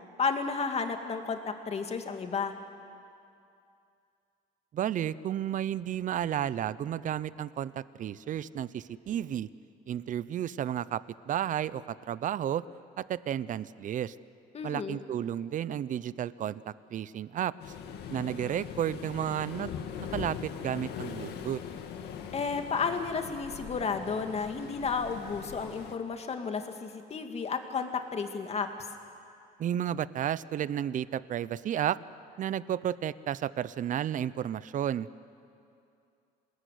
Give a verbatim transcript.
Paano nahahanap ng contact tracers ang iba? Bale, kung may hindi maalala, gumagamit ang contact tracers ng C C T V, interview sa mga kapitbahay o katrabaho, at attendance list. Malaking Mhm. tulong din ang digital contact tracing apps na nag-record ng mga na- nakalapit gamit ang Bluetooth. Eh, paano nila sinisigurado na hindi naauubuso ang impormasyon mula sa C C T V at contact tracing apps? May mga batas tulad ng Data Privacy Act na nagpoprotekta sa personal na impormasyon.